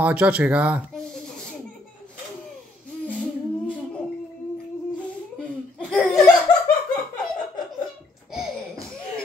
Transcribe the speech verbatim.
À cho chị à.